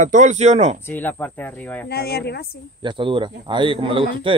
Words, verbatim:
¿Atol, sí o no? Sí, la parte de arriba ya está. La de dura. Arriba sí. Ya está dura. Ya está Ahí, dura. Como le gusta a usted.